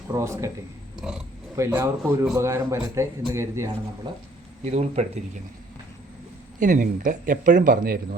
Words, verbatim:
Cross cutting. അപ്പോൾ എല്ലാവർക്കും ഒരു ഉപകാരം വരട്ടെ എന്ന് കരുതിയാണ് നമ്മൾ ഇത് ഉൾപ്പെടുത്തിയിരിക്കുന്നത്. ഇനി നിങ്ങൾക്ക് എപ്പോഴും പറഞ്ഞു തരുന്നു